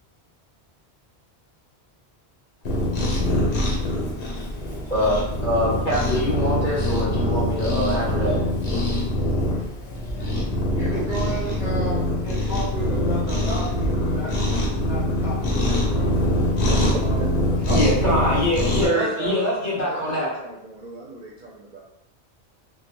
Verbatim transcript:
Uh, uh, Captain, do you want this, or do you want me to uh, handle that? You can go ahead and uh, and talk with another document. Yeah, uh, yeah, yeah, yeah. Let's get back on that.